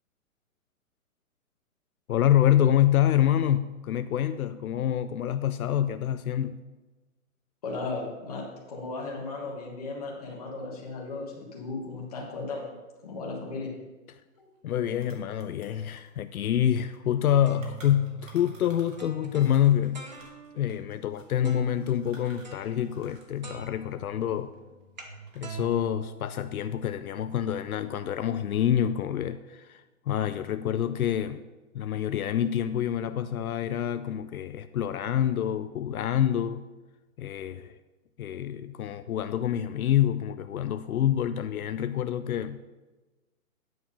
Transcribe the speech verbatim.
Hola Roberto, ¿cómo estás, hermano? ¿Qué me cuentas? ¿Cómo, cómo la has pasado? ¿Qué andas haciendo? Hola, Matt, ¿cómo vas, hermano? Bien, bien, ma- hermano, gracias a Dios. ¿Y tú cómo estás? Cuéntame, ¿cómo va la familia? Muy bien, hermano, bien. Aquí, justo, justo, justo, justo, justo, hermano, que eh, me tomaste en un momento un poco nostálgico. Este, estaba recordando esos pasatiempos que teníamos cuando, era- cuando éramos niños, como que, ah, yo recuerdo que la mayoría de mi tiempo yo me la pasaba era como que explorando, jugando, eh, eh, como jugando con mis amigos, como que jugando fútbol. También recuerdo que